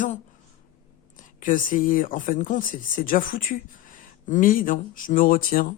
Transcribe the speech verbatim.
non. Que c'est, en fin de compte, c'est déjà foutu. Mais non, je me retiens.